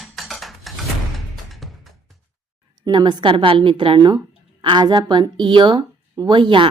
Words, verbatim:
नमस्कार बालमित्रांनो, आज आपण य व या